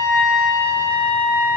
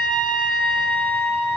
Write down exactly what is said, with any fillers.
(no speech)